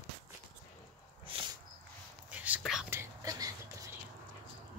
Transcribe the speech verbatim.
I just grabbed it and then